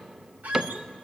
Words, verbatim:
(no speech)